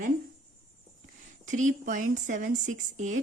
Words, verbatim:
three point seven six eight